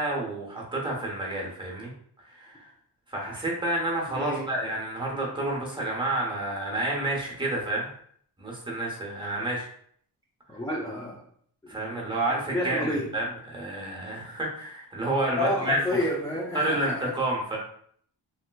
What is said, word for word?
وحطيتها في المجال، فاهمني؟ فحسيت بقى ان انا خلاص ايه. بقى، يعني النهارده قلت لهم بصوا يا جماعه، انا انا قايم ماشي كده، فاهم؟ من وسط الناس انا ماشي. والله آه، فاهم اللي هو عارف الدنيا هتبقى الجامد، قضيه. فاهم؟ آه، اللي هو الواد اه ماخو، حرفيا خد فاهم. الانتقام، فاهم؟